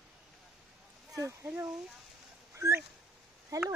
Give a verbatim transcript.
Say hello. Hello. Hello.